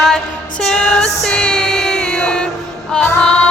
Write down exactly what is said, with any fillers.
to see you.